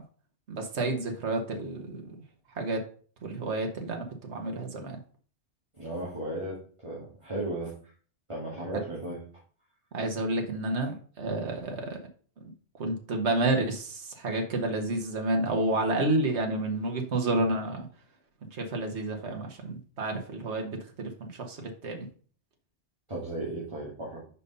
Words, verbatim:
بستعيد ذكريات الحاجات والهوايات اللي أنا كنت بعملها زمان. اه هوايات، آه، حلو ده. طب ما تحركني طيب. عايز أقول لك إن أنا آه كنت بمارس حاجات كده لذيذ زمان، أو على الأقل يعني من وجهة نظر أنا كنت شايفها لذيذة، فاهم؟ عشان تعرف الهوايات بتختلف من شخص للتاني. طب زي ايه طيب؟ عرف.